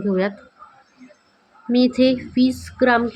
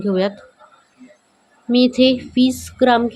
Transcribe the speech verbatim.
घेऊयात. मी इथे वीस ग्राम